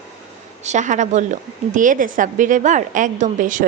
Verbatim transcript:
সাহারা বলল, দিয়ে দে সাব্বির, এবার একদম বেশ হয়ে